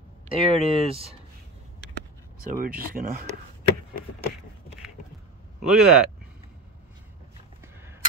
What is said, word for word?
there it is. So we're just gonna, look at that.